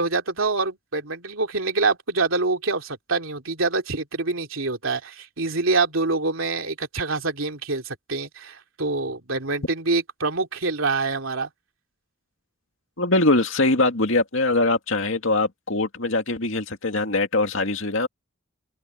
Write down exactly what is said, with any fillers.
हो जाता था। और बैडमिंटन को खेलने के लिए आपको ज्यादा लोगों की आवश्यकता नहीं होती, ज्यादा क्षेत्र भी नहीं चाहिए होता है। इजीली आप दो लोगों में एक अच्छा खासा गेम खेल सकते हैं। तो बैडमिंटन भी एक प्रमुख खेल रहा है हमारा। बिल्कुल सही बात बोली आपने। अगर आप चाहें तो आप कोर्ट में जाके भी खेल सकते हैं जहाँ नेट और सारी सुविधाएं